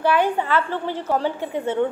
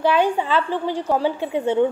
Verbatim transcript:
guys आप लोग मुझे कमेंट करके ज़रूर